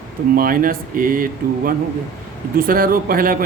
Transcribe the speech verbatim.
तो minus A to one हो गया। दूसरा रो पहला को